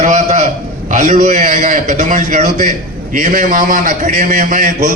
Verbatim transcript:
తర్వాత అల్లుడు పెద్ద మనిషికి అడిగితే ఏమే మామ నా కడియమేమే